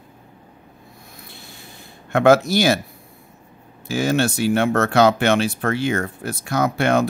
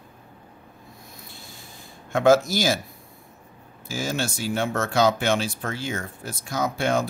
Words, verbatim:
How about N? N is the number of compoundings per year. If its compound